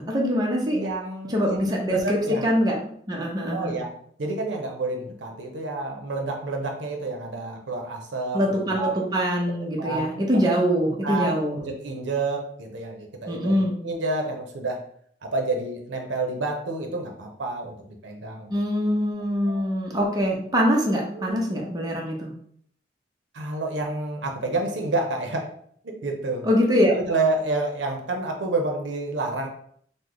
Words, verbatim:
Atau gimana sih? Yang Coba yang bisa bener-bener ya deskripsikan nggak? Heeh heeh. oh ya, jadi kan yang nggak boleh didekati itu ya meledak-meledaknya itu yang ada keluar asap gitu kan, Letupan-letupan gitu letupan, ya, itu jauh itu retak-retak, jauh. injek-injek gitu yang kita itu Mhm. injek-injek, yang sudah apa, jadi nempel di batu itu nggak apa-apa untuk dipegang. Mmm, oke. Panas nggak panas nggak belerang itu? Kalau yang aku pegang sih enggak, Kak, ya, gitu. Oh gitu ya? Tapi kalau yang yang kan aku memang dilarang